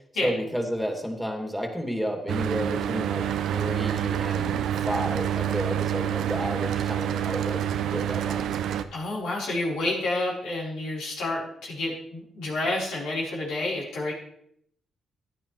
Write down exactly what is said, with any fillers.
So Yeah. because of that, sometimes I can be up anywhere between, like, three and five. I feel like it's, like, the average time I would, like, wake up on. Oh, wow, so you wake up and you start to get dressed and ready for the day at three?